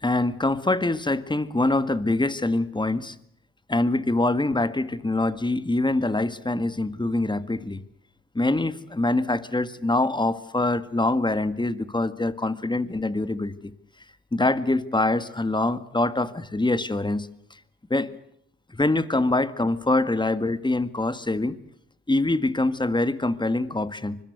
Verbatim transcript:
And comfort is, I think, one of the biggest selling points. And with evolving battery technology, even the lifespan is improving rapidly. Many f- manufacturers now offer long warranties because they are confident in the durability. That gives buyers a long lot of reassurance. When, when you combine comfort, reliability, and cost saving, E V becomes a very compelling option.